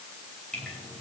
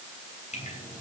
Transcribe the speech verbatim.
(no speech)